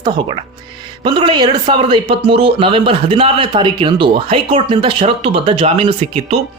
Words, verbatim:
ಹೋಗೋಣ ಬಂಧುಗಳೇ. ಎರಡು ಸಾವಿರದ ಇಪ್ಪತ್ತ್ಮೂರು ನವೆಂಬರ್ ಹದಿನಾರನೇ ತಾರೀಕಿನಂದು ಹೈಕೋರ್ಟ್ನಿಂದ ಷರತ್ತುಬದ್ಧ ಜಾಮೀನು ಸಿಕ್ಕಿತ್ತು